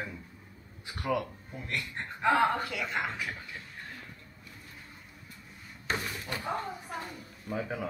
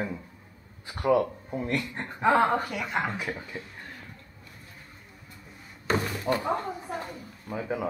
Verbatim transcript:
สครอบพรุ่งนี้อ๋อโอเคค่ะโอเคโอเคโอ้ไม่เป็นไร